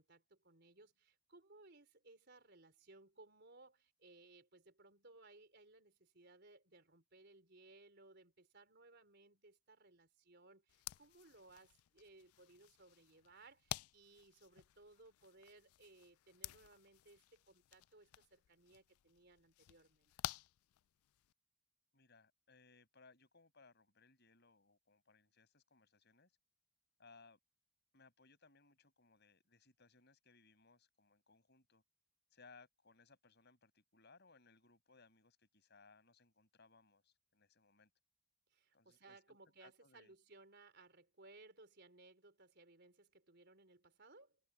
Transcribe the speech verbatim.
contacto con ellos. ¿Cómo es esa relación? ¿Cómo, eh, pues, de pronto hay hay la necesidad de de romper el hielo, de empezar nuevamente esta relación? ¿Cómo lo has, eh, podido sobrellevar? Y sobre todo poder, eh, tener nuevamente este contacto, esta cercanía que tenían anteriormente. Mira, eh, para yo como para romper el hielo o como para iniciar estas conversaciones, ah, me apoyo también mucho como de, de situaciones que vivimos como en conjunto, sea con esa persona en particular o en el grupo de amigos que quizá nos encontrábamos en ese momento. O Entonces, pues sea, como siempre que trato haces de, alusión a a recuerdos y anécdotas y a vivencias que tuvieron en el pasado.